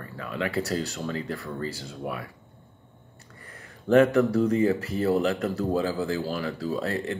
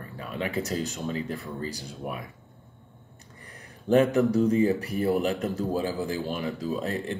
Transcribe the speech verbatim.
right now. And I can tell you so many different reasons why. Let them do the appeal. Let them do whatever they want to do. It, it,